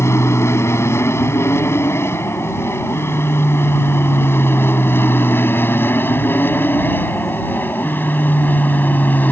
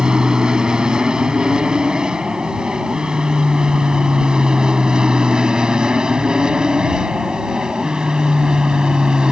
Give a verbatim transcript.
(no speech)